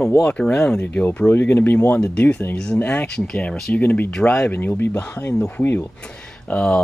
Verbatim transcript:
walk around with your GoPro, you're going to be wanting to do things. It's an action camera, so you're going to be driving, you'll be behind the wheel. Uh,